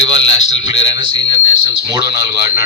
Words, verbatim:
Volleyball national player అయినా, senior nationals మూడో నాలుగు ఆడినాడు.